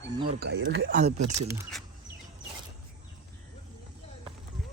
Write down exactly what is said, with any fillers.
இன்னொரு காய் இருக்குது, அதை பறிச்சிடலாம்.